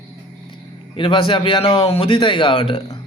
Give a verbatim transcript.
ඊට පස්සේ අපි යනවා මුදිතයි ගාවට.